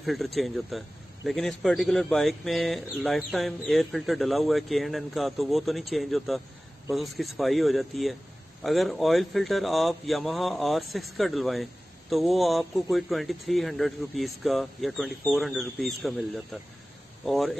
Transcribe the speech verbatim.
Filter change होता है, लेकिन इस पर्टिकुलर बाइक में लाइफ टाइम एयर फिल्टर डला हुआ है के एंड एन का, तो वो तो नहीं चेंज होता, बस उसकी सफाई हो जाती है। अगर ऑयल फिल्टर आप यामाहा आर सिक्स का डलवाएं तो वो आपको कोई ट्वेंटी थ्री हंड्रेड रुपीज़ का या ट्वेंटी फोर हंड्रेड रुपीज़ का मिल जाता है। और